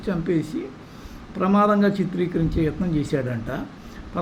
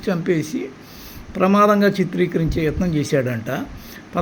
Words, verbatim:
చంపేసి ప్రమాదంగా చిత్రీకరించే యత్నం చేశాడంట.